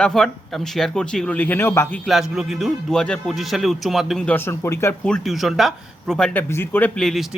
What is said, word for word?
ফটাফট আমি শেয়ার করছি, এগুলো লিখে নেও। বাকি ক্লাসগুলো কিন্তু দু হাজার পঁচিশ সালে উচ্চ মাধ্যমিক দর্শন পরীক্ষার ফুল টিউশনটা প্রোফাইলটা ভিজিট করে প্লে লিস্টে